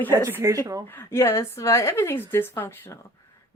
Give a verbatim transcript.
Educational. Yes, but everything's dysfunctional.